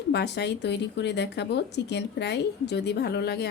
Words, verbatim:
বাসায় তৈরি করে দেখাবো চিকেন ফ্রাই। যদি ভালো লাগে